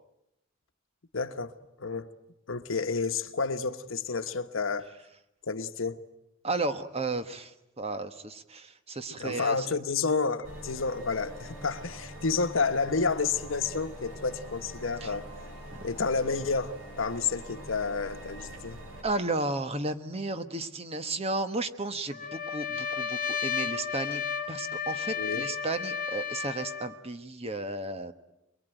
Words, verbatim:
D'accord. Hum, Ok. Et c'est quoi les autres destinations que tu as, visitées? Alors, euh, pff, ah, ce, ce serait, Enfin, ce- te- disons, euh, disons, voilà, disons t'as la meilleure destination que toi tu considères euh, étant la meilleure parmi celles que tu as, visitées. Alors, la meilleure destination, moi je pense que j'ai beaucoup, beaucoup, beaucoup aimé l'Espagne parce qu'en fait, Oui. l'Espagne, euh, ça reste un pays, euh,